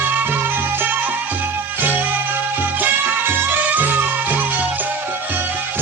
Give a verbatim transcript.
(no speech)